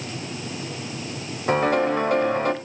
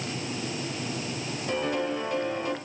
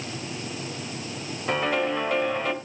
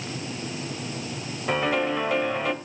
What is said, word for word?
(no speech)